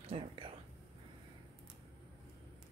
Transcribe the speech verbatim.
There we go.